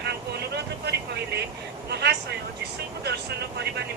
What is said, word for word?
ତାଙ୍କୁ ଅନୁରୋଧ କରି କହିଲେ, ମହାଶୟ, ଯୀଶୁଙ୍କୁ ଦର୍ଶନ କରିବା